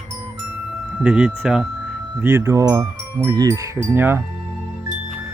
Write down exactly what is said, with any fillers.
Дивіться відео мої щодня.